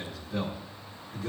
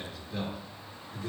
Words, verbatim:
It's built.